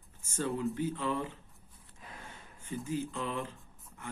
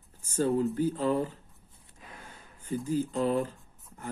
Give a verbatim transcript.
تساوي البي ار في دي ار